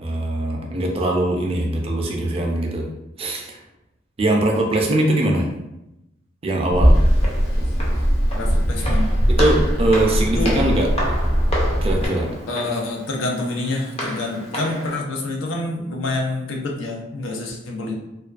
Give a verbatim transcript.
eee, nggak terlalu ini ya, nggak terlalu signifikan gitu. Yang private placement itu gimana? Yang awal? Private placement itu uh, signifikan nggak kira-kira? Uh, tergantung ininya, tergantung kan private placement itu kan lumayan ribet ya, nggak sesimpel itu.